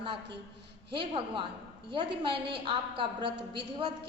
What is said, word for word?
की, हे भगवान, यदि मैंने आपका व्रत विधिवत